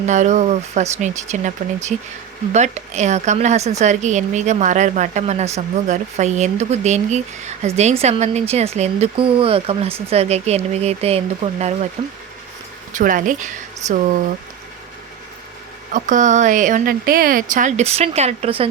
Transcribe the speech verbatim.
ఉన్నారు ఫస్ట్ నుంచి చిన్నప్పటి నుంచి. బట్ కమల్ హాసన్ సార్కి ఎనిమిదిగా మారారన్నమాట మన శంభు గారు. ఫైవ్ ఎందుకు దేనికి అసలు దేనికి సంబంధించి అసలు ఎందుకు కమల్ హాసన్ సార్ గారికి ఎనిమిదిగా అయితే ఎందుకు ఉన్నారు మొత్తం చూడాలి. సో ఒక ఏమంటే చాలా డిఫరెంట్ క్యారెక్టర్స్